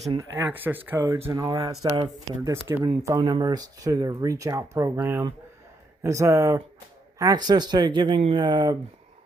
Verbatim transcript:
and access codes and all that stuff. They're just giving phone numbers to the Reach Out program. It's uh, access to giving uh,